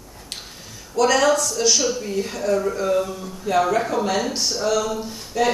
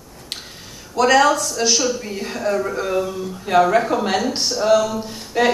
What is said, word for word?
What else uh, should we uh, um, yeah, recommend? Um, there